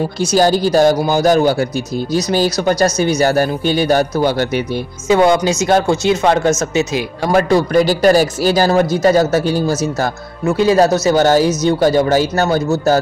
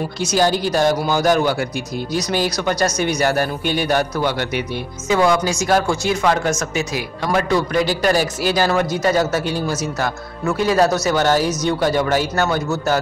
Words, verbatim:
किसी आरी की तरह घुमावदार हुआ करती थी, जिसमें एक सौ पचास से भी ज्यादा नुकीले दांत हुआ करते थे। इससे वह अपने शिकार को चीर फाड़ कर सकते थे। Number two, predator x. ये जानवर जीता जागता किलिंग मशीन था। नुकीले दांतों से भरा इस जीव का जबड़ा इतना मजबूत था